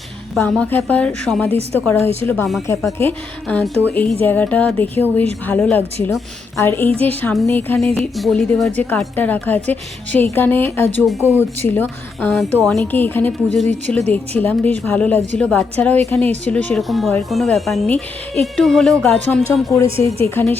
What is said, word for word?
বামাখ্যাপার সমাধিস্থ করা হয়েছিল বামাখ্যাপাকে। তো এই জায়গাটা দেখেও বেশ ভালো লাগছিল। আর এই যে সামনে এখানে বলি দেওয়ার যে কাঠটা রাখা আছে সেইখানে যজ্ঞ হচ্ছিল, তো অনেকেই এখানে পুজো দিচ্ছিল দেখছিলাম, বেশ ভালো লাগছিল। বাচ্চারাও এখানে এসেছিলো, সেরকম ভয়ের কোনো ব্যাপার নেই। একটু হলেও গা ছমছম করেছে যেখানে